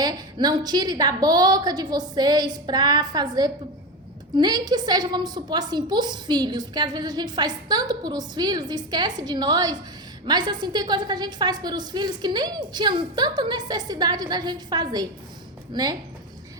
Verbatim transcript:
Não tire da boca de vocês para fazer, nem que seja, vamos supor assim, para os filhos, porque às vezes a gente faz tanto por os filhos e esquece de nós, mas assim, tem coisa que a gente faz por os filhos que nem tinha tanta necessidade da gente fazer, né?